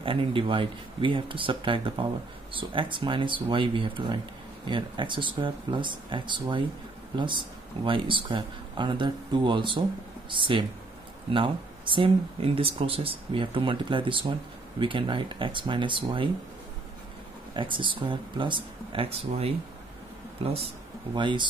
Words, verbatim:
and in divide we have to subtract the power. So x minus y we have to write here, x square plus xy plus y square, another two also same. Now same in this process we have to multiply this one, we can write x minus y, x square plus xy plus y square